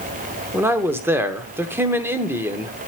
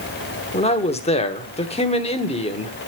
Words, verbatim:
When I was there, there came an Indian